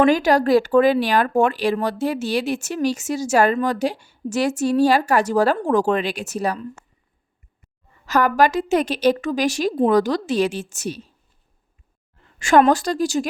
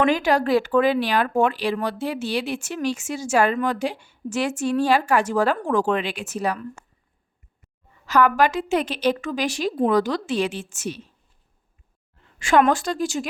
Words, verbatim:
পনিরটা গ্রেট করে নেওয়ার পর এর মধ্যে দিয়ে দিচ্ছি মিক্সির জারের মধ্যে যে চিনি আর কাজু বাদাম গুঁড়ো করে রেখেছিলাম। হাফ বাটির থেকে একটু বেশি গুঁড়ো দুধ দিয়ে দিচ্ছি। সমস্ত কিছুকে